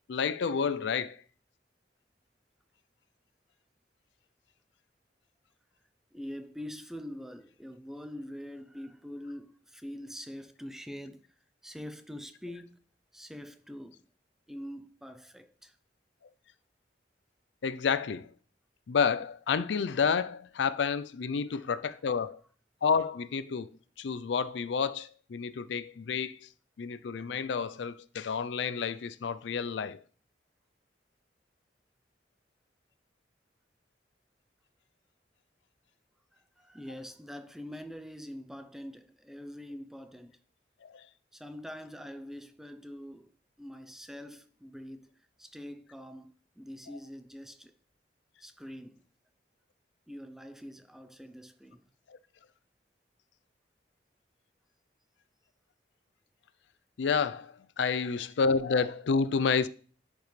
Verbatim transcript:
lighter world, right? A peaceful world, a world where people feel safe to share, safe to speak, safe to imperfect. Exactly. But until that happens, we need to protect our heart. We need to choose what we watch. We need to take breaks. We need to remind ourselves that online life is not real life. Yes, that reminder is important, every important. Sometimes I whisper to myself, breathe, stay calm. This is a just screen. Your life is outside the screen. Yeah, I whisper that too to myself.